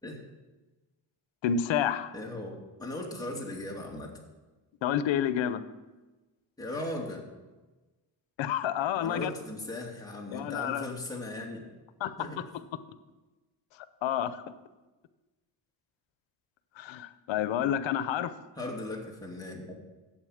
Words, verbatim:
تمساح. ايه هو؟ انا قلت خلاص الاجابه عامه. انت قلت ايه الاجابه؟ يا راجل، اه انا والله قلت جت. تمساح يا عم، انت وانا عارف انا مش عرفت. سامع يعني. اه. طيب اقول لك انا حرف. هارد لك يا فنان.